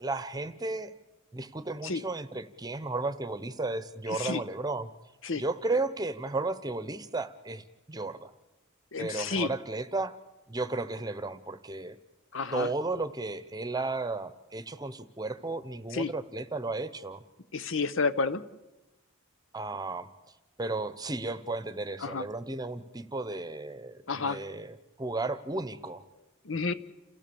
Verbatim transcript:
La gente discute mucho Sí, entre quién es mejor basquetbolista, es Jordan o sí, LeBron. sí. Yo creo que mejor basquetbolista es Jordan, Eh, pero mejor Sí, atleta yo creo que es LeBron, porque ajá, todo lo que él ha hecho con su cuerpo, ningún otro sí. atleta lo ha hecho. Y sí, estoy de acuerdo. Ah, pero sí, yo puedo entender eso. Ajá, LeBron tiene un tipo de, ajá. de jugar único. Ujú.